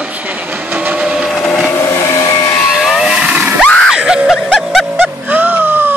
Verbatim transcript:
Okay.